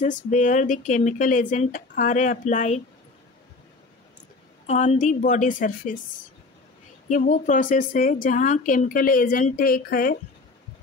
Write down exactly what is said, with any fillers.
process where the chemical agent are applied on the body surface। ये वो process है जहाँ केमिकल एजेंट एक है